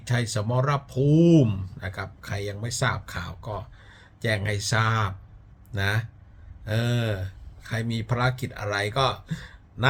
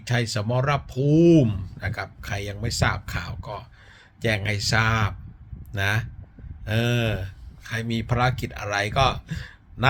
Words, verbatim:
ชัยสมรภูมินะครับใครยังไม่ทราบข่าวก็แจ้งให้ทราบนะเออใครมีภารกิจอะไรก็